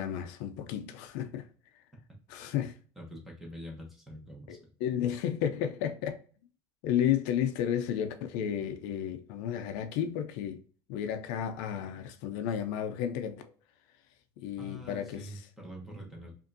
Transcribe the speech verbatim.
nada más, un poquito. No, pues para que me llaman a saber cómo soy. Listo, listo, eso. Yo creo que eh, vamos a dejar aquí porque voy a ir acá a responder una llamada urgente que, y Ah, para que... sí, s- perdón por retener